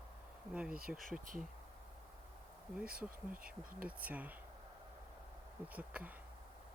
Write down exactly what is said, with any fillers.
Навіть якщо ті висохнуть, буде ця отака.